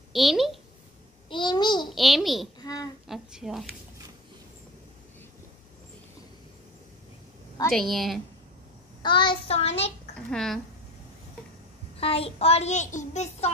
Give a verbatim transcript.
Amy Amy Amy हाँ अच्छा चाहिए और सोनिक हाँ हाँ और ये